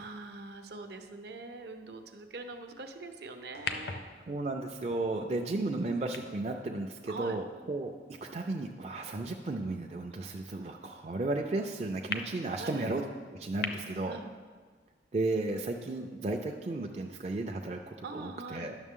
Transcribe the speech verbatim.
ああ、そうですね。運動を続けるのは難しいですよね。そうなんですよ。で、ジムのメンバーシップになってるんですけはい。ど、こう行くたびに、わあ、さんじゅっぷんでもいいので運動すると、うわ、これはリフレッシュするな、気持ちいいな、明日もやろうって気持ちになるんですけど、はい。で、最近在宅勤務っていうんですか、家で働くことが多くああ、はい。て、